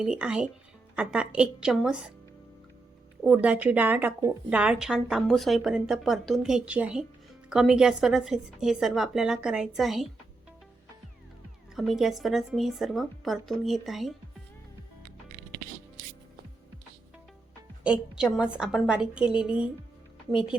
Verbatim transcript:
आहे। आता एक चम्मच उडदाची डाळ टाकू। डाळ छान तांबूस होईपर्यंत परतून घ्यायची आहे। कमी गॅसवरच हे हे सर्व आपल्याला करायचं आहे। कमी गॅसवरच मी हे सर्व परतून घेत आहे। एक चम्मच आपण बारीक केलेली मेथी